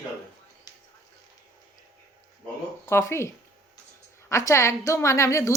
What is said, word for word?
Coffee? আচ্ছা, একদম মানে আমি যে দুধ